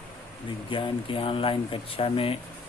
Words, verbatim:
विज्ञान की ऑनलाइन कक्षा में